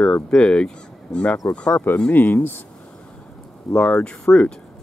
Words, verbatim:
are big, and macrocarpa means large fruit.